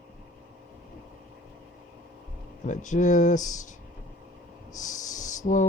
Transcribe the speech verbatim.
And it just slowly